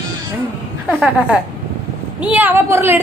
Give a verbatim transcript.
நீ அவ பொருள்